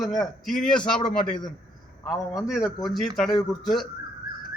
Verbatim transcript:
தீனியே சாப்பிட மாட்டேங்குதுன்னு அவன் வந்து இதை கொஞ்சம் தடவி கொடுத்து